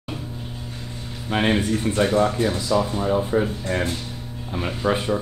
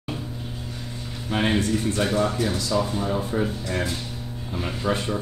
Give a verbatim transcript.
My name is Ethan Zaglocki. I'm a sophomore at Alfred, and I'm a brushstroke